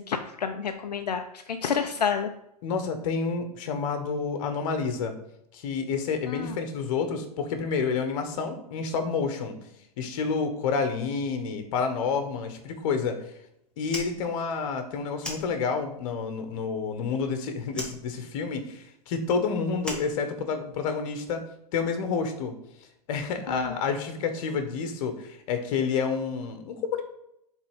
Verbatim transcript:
aqui pra me recomendar. Fiquei interessada. Nossa, tem um chamado Anomalisa, que esse é é bem Hum. diferente dos outros, porque primeiro ele é uma animação em stop motion, estilo Coraline, Paranorman, esse tipo de coisa. E ele tem uma tem um negócio muito legal no, no, no- no mundo desse, desse, desse filme, que todo mundo, exceto o prota- protagonista, tem o mesmo rosto. A, a justificativa disso é que ele é um, um